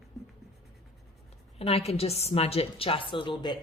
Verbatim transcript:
And I can just smudge it just a little bit